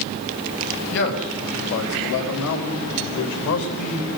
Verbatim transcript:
Yes, by Ladonau, there's must be